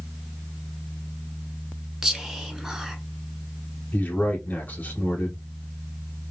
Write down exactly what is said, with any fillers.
J-Mark. He's right, Naxa snorted.